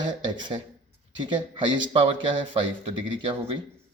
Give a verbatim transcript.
है एक्स है, ठीक है। हाईएस्ट पावर क्या है फाइव, तो डिग्री क्या हो गई